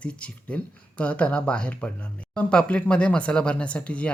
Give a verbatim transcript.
ती चिकटेल तर त्यांना बाहेर पडणार नाही. पण पापलेटमध्ये मसाला भरण्यासाठी जी